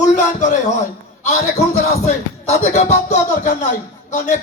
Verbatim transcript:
মূল্যায়ন করে হয়। আর এখন যারা আছে তাদেরকে বাদ দেওয়া দরকার নাই, কারণ